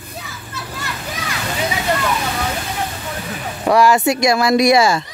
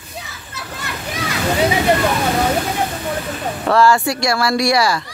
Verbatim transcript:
Wah, asik ya mandi ya.